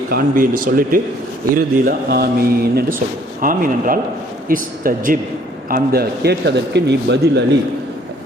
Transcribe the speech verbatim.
காண்பி என்று சொல்லிட்டு இறுதியில் ஆமீன் என்று சொல்லும். ஆமீன் என்றால் இஸ்தஜிப், அந்த கேட்டதற்கு நீ பதிலளி.